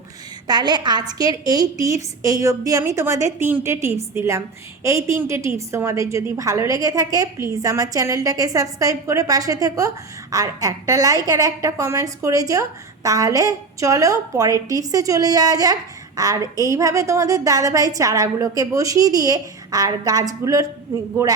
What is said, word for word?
তাহলে আজকের এই টিপস এই অবধি আমি তোমাদের তিনটে টিপস দিলাম। এই তিনটে টিপস তোমাদের যদি ভালো লেগে থাকে প্লিজ আমার চ্যানেলটাকে সাবস্ক্রাইব করে পাশে থেকো, আর একটা লাইক আর একটা কমেন্টস করে যেও। তাহলে চলো পরের টিপসে চলে যাওয়া যাক। আর এইভাবে তোমাদের দাদাভাই চারাগুলোকে বসিয়ে দিয়ে আর গাছগুলোর গোড়া